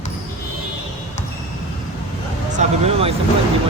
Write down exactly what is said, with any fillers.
Sabi mo naman, isa po, hindi mo